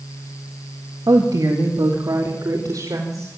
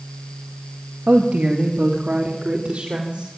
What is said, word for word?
Oh dear, they both cried in great distress.